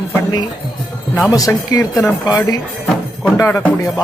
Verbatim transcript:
பண்ணி நாம சங்கீர்த்தனம் பாடி கொண்டாடக்கூடிய